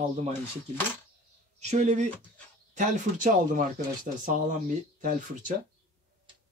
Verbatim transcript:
aldım aynı şekilde. Şöyle bir tel fırça aldım arkadaşlar. Sağlam bir tel fırça.